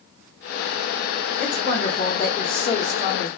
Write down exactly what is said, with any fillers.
It's wonderful that you're so strong.